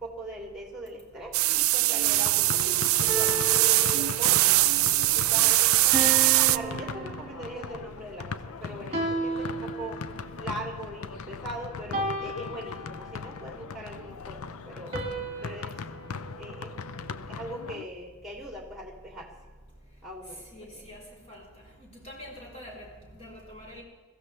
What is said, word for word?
poco de, de eso del estrés, pues ya le da un poquito. Yo te recomendaría el nombre de la cosa, pero bueno, es un poco largo y pesado, pero es, es buenísimo. Si no, puedes buscar algunos otros, pero, pero es, es, es algo que, que ayuda pues a despejarse a uno. Sí, sí hace falta. Y tú también trata de, re, de retomar el